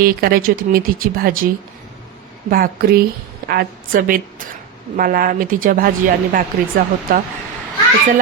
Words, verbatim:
करायची होती मेथीची भाजी, भाकरी. आजचा बेत मला मेथीच्या भाजी आणि भाकरीचा होता. चला